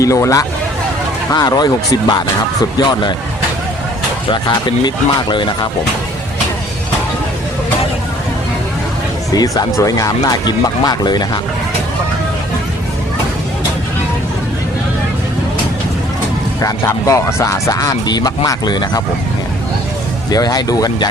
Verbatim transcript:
กิโลละห้าร้อยหกสิบบาทนะครับสุดยอดเลยราคาเป็นมิตรมากเลยนะครับผมสีสันสวยงามน่ากินมากๆเลยนะฮะการทำก็สะอาดสะอ้านดีมากๆเลยนะครับผมเดี๋ยวให้ดูกันอย่าง